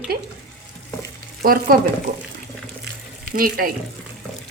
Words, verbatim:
ಹುರ್ಕೋಬೇಕು ನೀಟಾಗಿ.